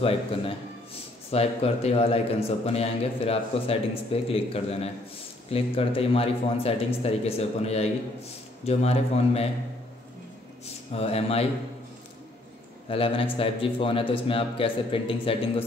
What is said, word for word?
Swipe करना है। Swipe करते ही वाला आइकन से ओपन हो जाएंगे। फिर आपको सेटिंग्स पे क्लिक कर देना है। क्लिक करते ही हमारी फ़ोन सेटिंग्स तरीके से ओपन हो जाएगी। जो हमारे फ़ोन में एम आई eleven x five G phone है तो इसमें आप कैसे प्रिंटिंग सेटिंग को